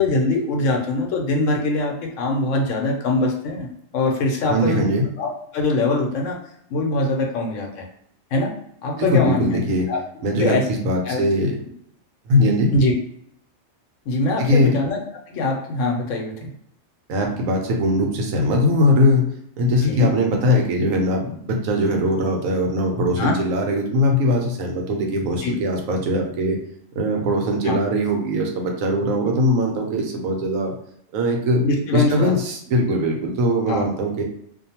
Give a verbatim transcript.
तो जल्दी उठ जाते हो ना, तो दिन भर के लिए आपके काम बहुत ज़्यादा कम बचते हैं और फिर से हाँ आपका जी, जो हाँ जी। थकान का जो लेवल होता है ना, वो भी बहुत ज़्यादा कम हो जाता है। है ना? आपका बिल्कुल, क्या बिल्कुल। मानना है? देखिए, आपकी मैं जो कोई है आपकी इस ऐसी बात से हैबिट है? हाँ जी, हाँ जी। जी। जी, मैं आपसे ये भी देखिए जानना चाहता था कि आपकी हाँ, बताइए, बताइए। मैं आपकी बात से पूर्ण रूप से सहमत हूँ और जैसे कि जी। आपने बताया कि जो है ना बच्चा जो है रो रहा होता है और ना पड़ोसन हाँ। चिल्ला रहे होते हैं, तो मैं आपकी बात से सहमत हूँ। देखिए हॉस्टल जी। के आस-पास जो है आपके अ, पड़ोसन हाँ। चिल्ला रही होगी या उसका बच्चा रो रहा होगा, तो मैं मानता हूँ कि इससे बहुत ज़्यादा अ, एक डिस्टर्बेंस हो जाता है। डिस्टर्बेंस बिल्कुल, बिल्कुल। तो मैं हाँ। मानता हूँ कि